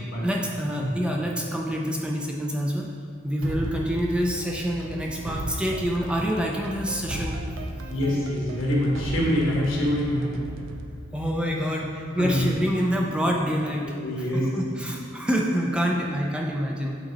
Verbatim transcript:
let's uh, yeah let's complete this twenty seconds as well. We will continue this session in the next part. Stay tuned. Are you liking this session? Yes, yes, very much. Shivering, I am shivering. Oh my god, you are shivering in the broad daylight. Yes. can't I can't imagine.